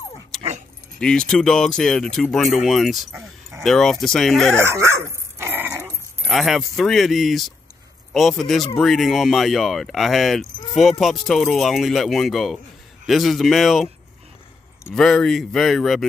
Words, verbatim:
These two dogs here, the two brindle ones, they're off the same litter. I have three of these off of this breeding on my yard. I had four pups total. I only let one go. This is the male. Very, very reputable.